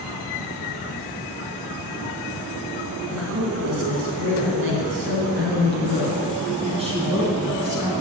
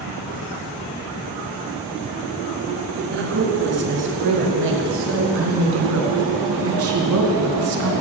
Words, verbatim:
I hope this is Britta Lake so I can do it. And she wrote me a song.